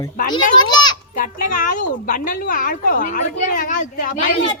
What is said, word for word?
బండలు గట్ల కాదు, బండలు ఆడుకో ఆడుకోలే కాదు.